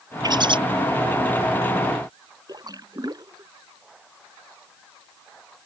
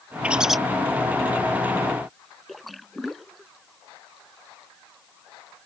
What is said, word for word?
(no speech)